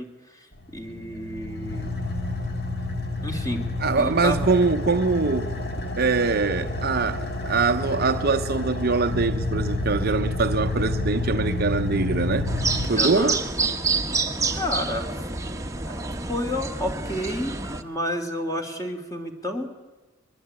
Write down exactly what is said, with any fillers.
E... Enfim. Ah, mas tá... como, como é, a, a, a atuação da Viola Davis, por exemplo, que ela geralmente fazia uma presidente americana negra, né? Foi boa? Cara, foi ok, mas eu achei o filme tão